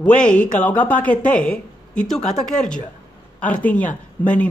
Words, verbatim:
Way, kalau nggak pakai T, itu kata kerja. Artinya,